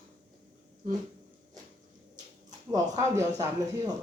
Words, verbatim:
บอกข้าวเดียวสามนาทีหรอ